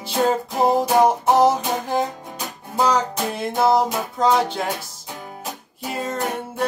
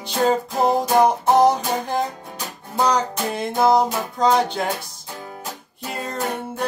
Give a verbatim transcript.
Teacher pulled out all her hair, marking all my projects. Here in